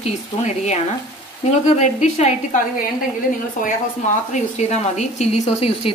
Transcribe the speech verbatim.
Teaspoon ഇടുകയാണ്. നിങ്ങൾക്ക് reddish ആയിട്ട് കറി വേണ്ടെങ്കിൽ നിങ്ങൾ സോയാ സോസ് മാത്രം യൂസ് ചെയ്താൽ മതി, ചില്ലി സോസ് യൂസ് ചെയ്ത്